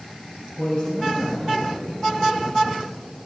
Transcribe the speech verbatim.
Foi isso mesmo.